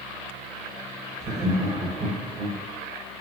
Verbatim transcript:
(no speech)